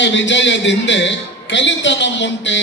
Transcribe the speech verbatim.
ವಿಜಯದಿಂದೆ ಕಲಿತನ ಮುಂಟೆ